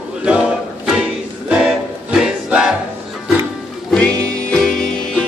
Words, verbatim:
Lord, please let this last. We